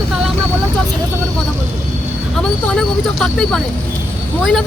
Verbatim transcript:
তাহলে আমরা বললাম চল স্যারের সঙ্গে কথা বলবো। আমাদের তো অনেক অভিযোগ থাকতেই পারে, মহিলা